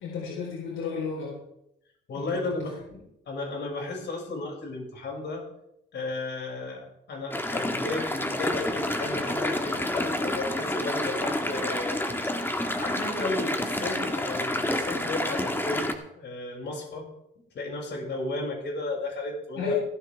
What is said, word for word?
انت مش قادر تجيب الدرجه اللي هو جابها. والله انا بخ... انا انا بحس اصلا وقت الامتحان ده، آه انا المصفى تلاقي نفسك دوامه كده دخلت وانت